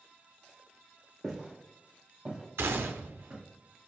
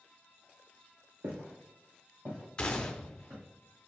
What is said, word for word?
(no speech)